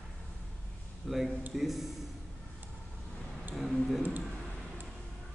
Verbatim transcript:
like this, and then